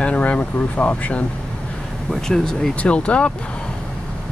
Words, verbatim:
Panoramic roof option, which is a tilt up.